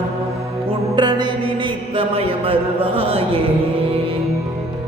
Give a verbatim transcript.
ஒன்றனை நினைத்தமயமருவாயே.